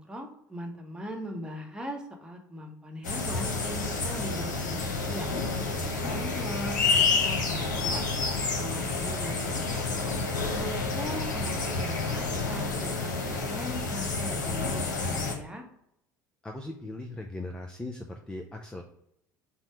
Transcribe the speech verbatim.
Nongkrong, teman-teman membahas soal kemampuan hewan yang bisa membantu manusia, contoh ketika hewan memahami bahasa isyarat, maupun mengajarkan bahasa dengan bahasa daerah. Gimana ya? Aku sih pilih regenerasi seperti Axel.